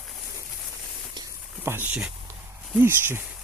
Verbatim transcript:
Patrzcie, niszczy.